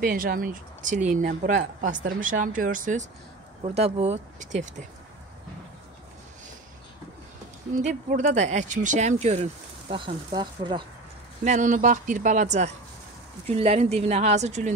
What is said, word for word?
Benjamin çiliyindən bura bastırmışam, görürsünüz. Burada bu pitefdir. İndi burada da əkmişəm, görün. Baxın, bax bura. Mən onu bax bir balaca güllərin dibinə, hazır gülün